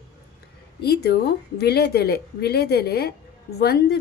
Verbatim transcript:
ಇದು ವಿಳೆದೆಲೆ. ವಿಳೆದೆಲೆ ಒಂದು